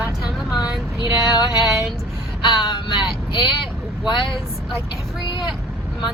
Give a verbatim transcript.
that time of the month, you know, and um, it was like every